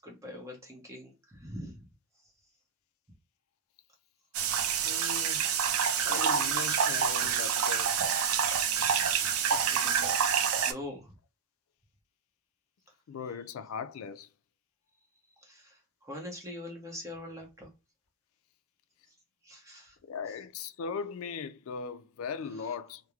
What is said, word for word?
Goodbye, overthinking. Mm, I will move on after succeeding. No, Bro, it's a heartless. honestly, you will miss your old laptop. Yeah, it served me uh, well lots.